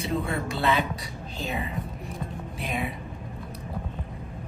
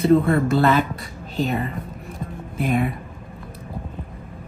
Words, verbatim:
through her black hair there.